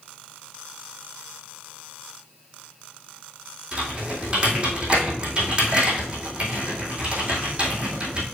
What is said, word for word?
(no speech)